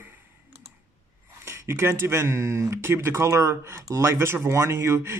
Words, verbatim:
You can't even keep the color like this for warning you.